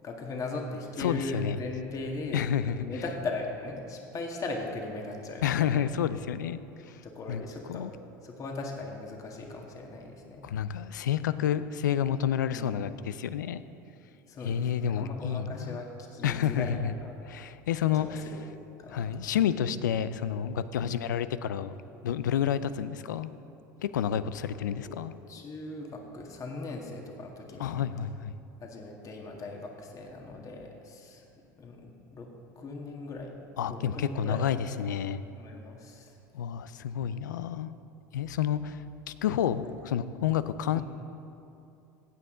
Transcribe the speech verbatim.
楽譜なぞって弾ける前提で目立ったらなんか失敗したら逆に目立っちゃうそうですよね。ところにちょっとそこは確かに難しいかもしれないですね。こうなんか正確性が求められそうな楽器ですよね。そうですね。えー、でも昔は聞きづらいなえその、はい、趣味としてその楽器を始められてから ど, どれぐらい経つんですか？結構長いことされてるんですか？中学さんねん生とかの時に始めて、今大学生なのでろくねんぐらい。あ、でも結構長いですね。思います。わあ、すごいな。えその聴く方、その音楽をかん